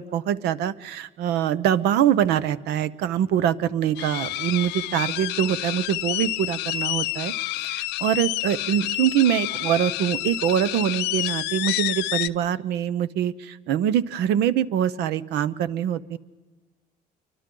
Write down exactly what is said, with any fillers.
बहुत ज़्यादा अ, दबाव बना रहता है काम पूरा करने का। मुझे टारगेट जो होता है मुझे वो भी पूरा करना होता है। और अ, क्योंकि मैं एक औरत हूँ, एक औरत होने के नाते मुझे मेरे परिवार में मुझे अ, मेरे घर में भी बहुत सारे काम करने होते हैं।